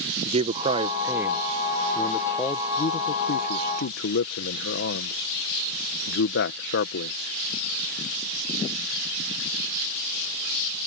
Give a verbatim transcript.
She gave a cry of pain, and when the tall, beautiful creature stooped to lift him in her arms, he drew back sharply.